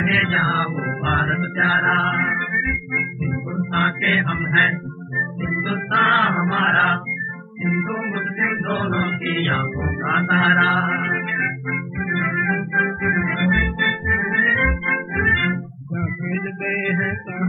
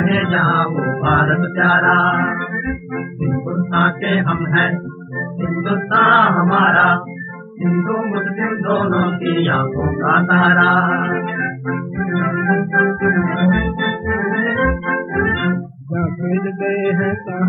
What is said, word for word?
है जहाँ वो भारत प्यारा। हिंदुस्तान के हम हैं, हिंदुस्तान हमारा, हिंदू मुस्लिम दोनों की आंखों का तारा। जा खेलते हैं